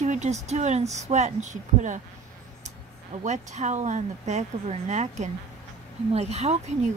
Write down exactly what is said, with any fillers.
she would just do it in sweat, and she'd put a, a wet towel on the back of her neck, and I'm like, how can you